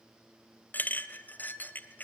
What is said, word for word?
(no speech)